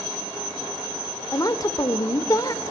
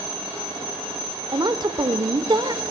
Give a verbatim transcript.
Uma altra pergunta